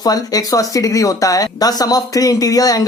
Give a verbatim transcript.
फल एक सौ अस्सी डिग्री होता है। The some of three interior angle